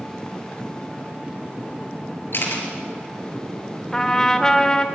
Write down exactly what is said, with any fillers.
(no speech)